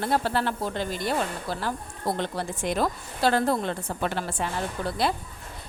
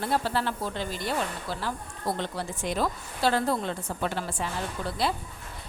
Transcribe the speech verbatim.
அப்போ தான் நான் போடுற வீடியோ உடனுக்குன்னா உங்களுக்கு வந்து சேரும். தொடர்ந்து உங்களோட சப்போர்ட் நம்ம சேனலுக்கு கொடுங்க.